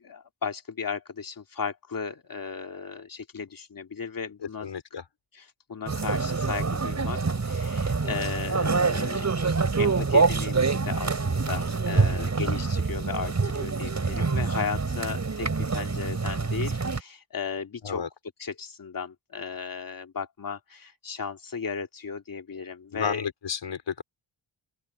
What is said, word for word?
Ya, başka bir arkadaşım farklı, eee, şekilde düşünebilir ve buna Kesinlikle. buna karşı saygı duymak, eee, empati yeteneğimizi de aslında, eee, geliştiriyor ve arttırıyor diyebilirim ve hayata tek bir pencereden değil, eee, Evet. birçok bakış açısından, eee, bakma şansı yaratıyor diyebilirim Ben ve de kesinlikle ka